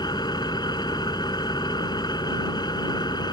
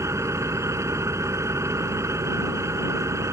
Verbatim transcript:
(no speech)